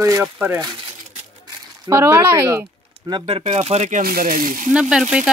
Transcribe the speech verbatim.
ये ऊपर है, परवाला है ये नब्बे रुपए का फर्क के अंदर है जी, नब्बे रुपए का।